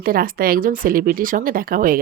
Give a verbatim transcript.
রাস্তায় একজন সেলিব্রিটির সঙ্গে দেখা হয়ে গেছে।